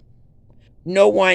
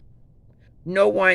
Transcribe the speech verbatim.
No one